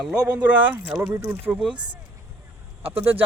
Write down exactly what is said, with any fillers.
hello বন্ধুরা, hello beautiful people's, আপনাদের